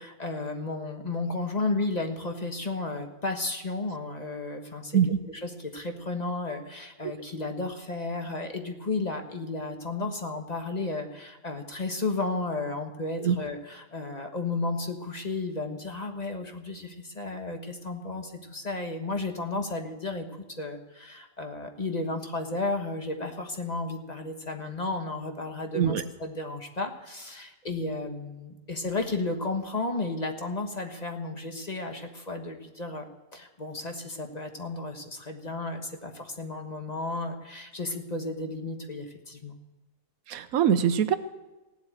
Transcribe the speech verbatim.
Heu, mon mon conjoint, lui, il a une profession, heu, passion, hein, heu, enfin, c'est Mmh mh. quelque chose qui est très prenant, heu heu, qu'il adore faire, heu et du coup, il a il a tendance à en parler, heu heu, très souvent, heu, on peut être, Oui. heu heu, au moment de se coucher, il va me dire: «Ah ouais, aujourd'hui j'ai fait ça, heu, qu'est-ce que tu en penses?» et tout ça et moi, j'ai tendance à lui dire: «Écoute, heu heu, il est vingt-trois heures, heu, j'ai pas forcément envie de parler de ça maintenant, on en reparlera demain Ouais. si ça te dérange pas» et hem et c'est vrai qu'il le comprend, mais il a tendance à le faire, donc j'essaie à chaque fois de lui dire, heu: «Bon, ça, si ça peut attendre, ce serait bien, heu, c'est pas forcément le moment», heu, j'essaie de poser des limites, oui, effectivement. Ah mais c'est super!